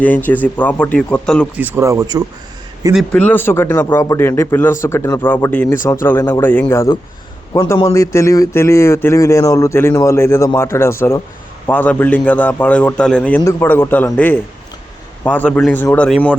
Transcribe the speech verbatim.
చేయించేసి property కొత్త look తీసుకురావచ్చు. ఇది పిల్లర్స్తో కట్టిన ప్రాపర్టీ అండి. పిల్లర్స్తో కట్టిన ప్రాపర్టీ ఎన్ని సంవత్సరాలైనా కూడా ఏం కాదు. కొంతమంది తెలివి తెలివి తెలివి లేని వాళ్ళు తెలియని వాళ్ళు ఏదేదో మాట్లాడేస్తారు. పాత బిల్డింగ్ కదా పడగొట్టాలి అని. ఎందుకు పడగొట్టాలండి? పాత బిల్డింగ్స్ కూడా రీమోడల్